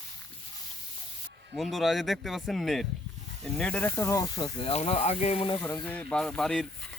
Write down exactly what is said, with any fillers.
বন্ধুরা যে দেখতে পাচ্ছেন নেট, এই নেটের একটা রহস্য আছে। আমরা আগে মনে করেন যে বাড়ির